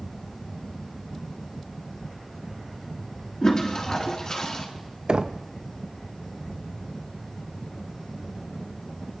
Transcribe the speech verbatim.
(no speech)